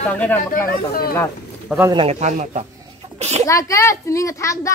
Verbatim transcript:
Tangga nak makan tangga lah. Pasal senang ketan mata. Lagi, senang ketan dah.